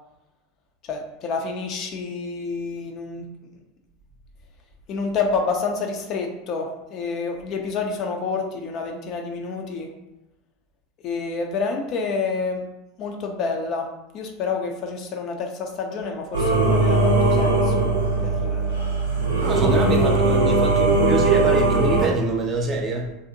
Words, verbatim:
cioè te la finisci in un, in un tempo abbastanza ristretto, e gli episodi sono corti, di una ventina di minuti, e è veramente molto bella. Io speravo che facessero una terza stagione, ma forse non aveva tanto senso. Non so, mi hai fatto incuriosire parecchio. Mi ripeti il nome della serie?